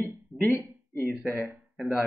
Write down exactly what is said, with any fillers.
D is a